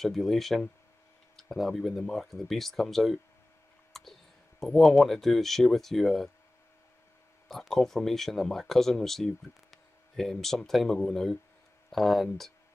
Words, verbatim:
tribulation, and that'll be when the Mark of the Beast comes out. But what I want to do is share with you a, a confirmation that my cousin received um, some time ago now, and